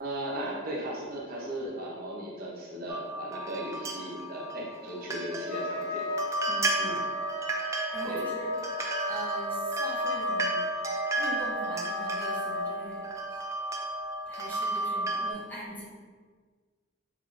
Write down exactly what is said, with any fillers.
呃，啊，对，它是它是呃模拟真实的呃那个游戏的，哎，足球游戏的场景。嗯，嗯，然后就对。是呃，像是那种运动环那种类型，就是还是就是你用按键